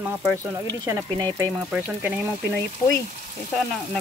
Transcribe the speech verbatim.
mga person. Agi di siya na pinaypay mga person kanahimong pinoypoy. Kaysa na